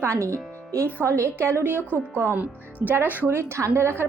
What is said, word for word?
পানি। এই ফলে ক্যালোরিও খুব কম। যারা শরীর ঠান্ডা রাখার